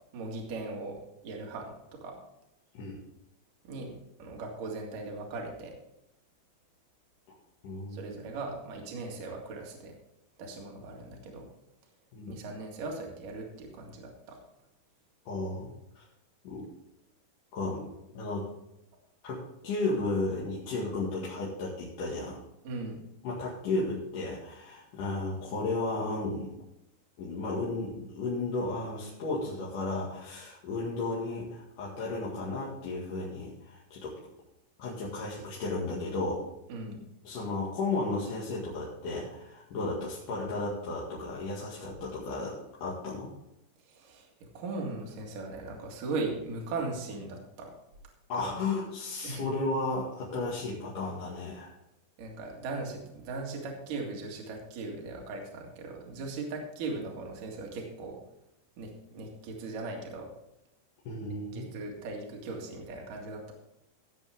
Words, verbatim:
模擬店をやる班とかに、うん、あの学校全体で分かれて、うん、それぞれが、まあ、いちねん生はクラスで出し物があるんだけど、うん、にさんねん生はそうやってやるっていう感じだった。ああ、うん、あの卓球部に中学の時入ったって言ったじゃん。うん。まあ卓球部って、あこれは、まあ、運動あ、スポーツだから運動に当たるのかなっていうふうにちょっと感じを解釈してるんだけど、うん、その顧問の先生とかってどうだった？スパルタだったとか優しかったとかあったの？顧問の先生はね、なんかすごい無関心だった。あ、それは新しいパターンだね。なんか男子、男子卓球部、女子卓球部で分かれてたんだけど、女子卓球部の方の先生は結構、ね、熱血じゃないけど、うん、熱血体育教師みたいな感じだった。